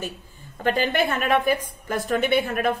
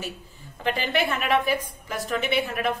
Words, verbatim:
அப்ப ten by one hundred of x plus twenty by one hundred of